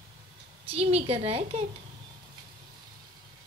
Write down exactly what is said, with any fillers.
चीमी कर रहा है कैट।